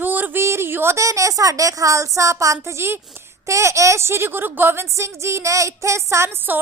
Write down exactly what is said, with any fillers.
ਸੂਰਵੀਰ ਯੋਧੇ ਨੇ ਸਾਡੇ ਖਾਲਸਾ ਪੰਥ ਜੀ। ਤੇ ਇਹ श्री गुरु गोबिंद सिंह जी ने इत्थे सन